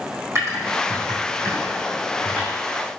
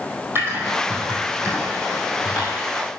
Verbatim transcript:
(no speech)